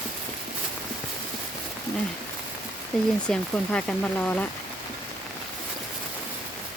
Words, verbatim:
ได้ยินเสียงคนพากันมารอละ